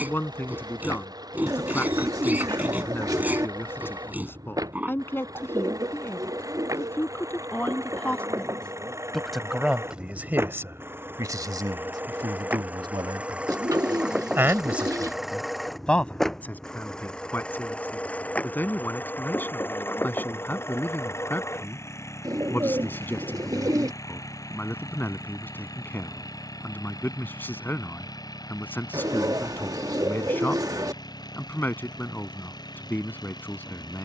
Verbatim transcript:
The one thing to be done is to practice speaking from a place of curiosity on the spot. I'm glad to hear what he added. If you put it all into Catherine's... Doctor Grantley is here, sir, greeted his ears before the door was well opened. And Missus Penelope. Father, says Penelope quite seriously, there's only one explanation. I shall have the living of Crabtree, modestly suggested the lady. My little Penelope was taken care of under my good mistress's own eye, and was sent to schools and taught, and made a sharp girl, and promoted when old enough to be Miss Rachel's own maid.